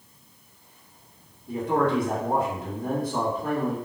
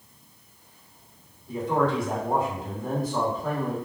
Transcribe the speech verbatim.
The authorities at Washington then saw plainly